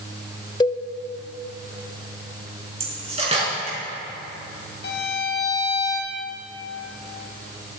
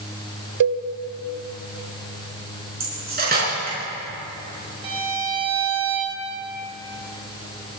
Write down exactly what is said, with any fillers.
(no speech)